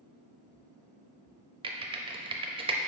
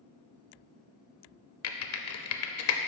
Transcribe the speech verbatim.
(no speech)